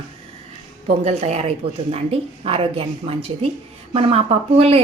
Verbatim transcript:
పొంగల్ తయారైపోతుందండి. ఆరోగ్యానికి మంచిది. మనం ఆ పప్పు వల్ల